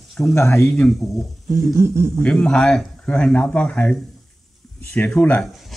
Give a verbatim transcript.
中间还已经鼓，嗯嗯嗯，这么还可还拿把还写出来。